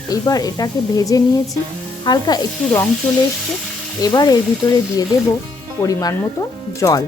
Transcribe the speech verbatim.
এইবার এটাকে ভেজে নিয়েছি, হালকা একটু রং চলে এসছে। এবার এর ভিতরে দিয়ে দেব পরিমাণ মতো জল।